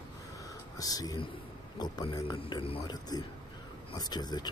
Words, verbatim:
ਅਸੀਂ ਗੋਪਨ ਗੰਡਨ ਮਾਰਤੀ masjid